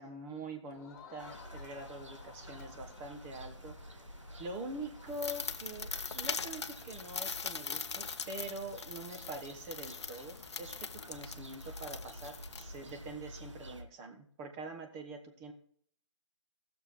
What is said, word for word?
Está muy bonita, el grado de ubicación es bastante alto. Lo único que, no quiero decir que no es que me guste, pero no me parece del todo, es que tu conocimiento para pasar se, depende siempre de un examen. Por cada materia tú tienes